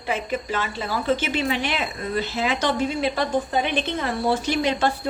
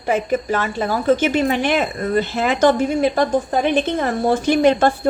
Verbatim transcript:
type के plant लगाऊं, क्योंकि अभी मैंने है तो अभी भी मेरे पास बहुत सारे, लेकिन मोस्टली मेरे पास जो